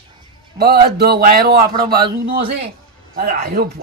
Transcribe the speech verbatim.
બધો વાયરો આપણે બાજુનો છે. અરે આયરો